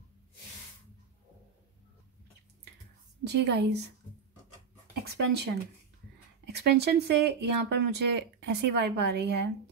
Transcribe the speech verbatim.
जी guys, expansion expansion से यहाँ पर मुझे ऐसी वाइब आ रही है